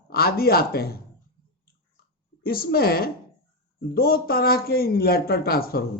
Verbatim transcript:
आदि आते हैं। इसमें दो तरह के यूनिलैटरल ट्रांसफर होते हैं।